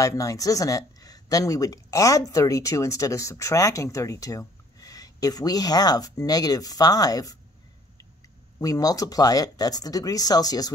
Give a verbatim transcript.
five ninths, isn't it? Then we would add thirty-two instead of subtracting thirty-two. If we have negative five, we multiply it, that's the degrees Celsius,